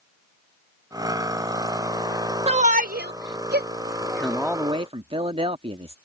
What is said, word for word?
Come all the way from Philadelphia this